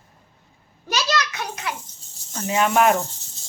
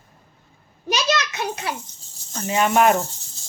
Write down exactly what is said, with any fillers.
અને આ મારો